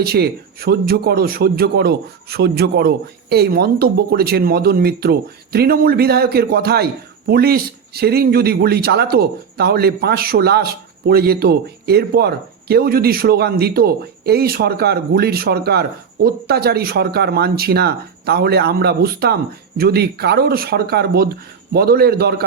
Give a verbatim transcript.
সহ্য করো সহ্য করো সহ্য করো, এই মন্তব্য করেছেন মদন মিত্র। তৃণমূল বিধায়কের কথায় পুলিশ সেদিন যদি গুলি চালাতো তাহলে পাঁচশো লাশ পড়ে যেত। এরপর কেউ যদি স্লোগান দিত এই সরকার গুলির সরকার, অত্যাচারী সরকার মানছি না, তাহলে আমরা বুঝতাম যদি কারোর সরকার বদলের দরকার